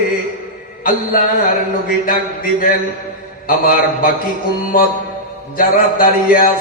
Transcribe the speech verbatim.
আল্লাহর নবী ডাক দিবেন, আমার বাকি উম্মত যারা দাঁড়িয়ে